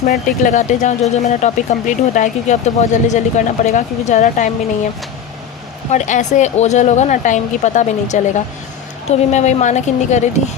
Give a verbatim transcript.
मैं टिक लगाते जाऊँ जो जो मेरा टॉपिक कंप्लीट होता है, क्योंकि अब तो बहुत जल्दी जल्दी करना पड़ेगा क्योंकि ज़्यादा टाइम भी नहीं है और ऐसे ओझल होगा ना टाइम की पता भी नहीं चलेगा। तो अभी मैं वही मानक हिंदी कर रही थी।